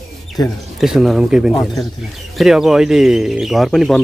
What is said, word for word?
थिएन, त्यस्तो नराम्रो केही पनि थिएन। फेरि अब अहिले घर पनि बन्द